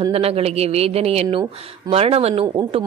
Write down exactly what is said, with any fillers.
ಬಂಧನಗಳಿಗೆ ವೇದನೆಯನ್ನು ಮರಣವನ್ನು ಉಂಟು